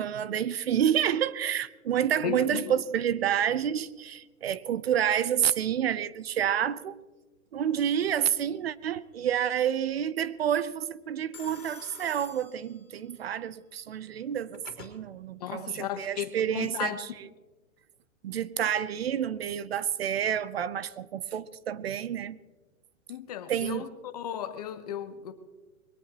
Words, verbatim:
enfim, muita, muitas possibilidades é, culturais, assim, ali do teatro. Um dia, assim, né? E aí, depois você podia ir para um hotel de selva. Tem, tem várias opções lindas, assim, no, no, para você ter a experiência de, de estar ali no meio da selva, mas com conforto também, né? Então, tem... eu, sou, eu, eu, eu